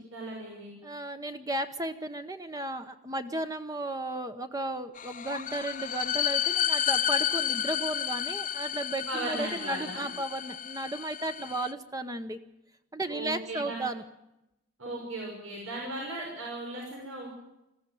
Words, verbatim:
విషయాలనేవి? ఆహ్, నేను గ్యాప్స్ అయితేనండి నేను మధ్యాహ్నము ఒక, ఒక గంట, రెండు గంటలయితే నేను అట్లా పడుకోని నిద్రపోను గానీ, అట్లా బెడ్ పవర్ మీదయితే నాప్ నడు లాగా. ఆ! పవర్ నా నడుమైతే అట్లా వాలుస్తానండి. అంటే ఓకే. రిలాక్స్ దా అవుతాను. హ్మ్. ఓకే. ఓకే. దానివల్ల ఆహ్, ఉల్లాసంగా ఉం